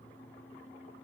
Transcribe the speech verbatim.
(no speech)